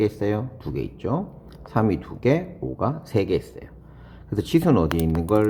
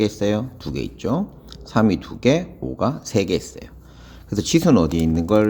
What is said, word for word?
개 있어요? 두 개 있죠. 삼이 두 개, 오가 세 개 있어요. 그래서 치수는 어디에 있는 걸